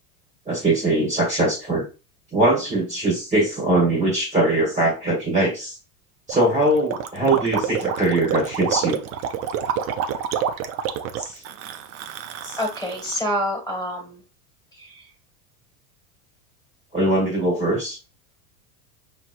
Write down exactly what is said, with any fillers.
That makes me successful. Once you should pick on which career path that you like. So how how do you pick a career that fits you? Okay, so um, Or you want me to go first?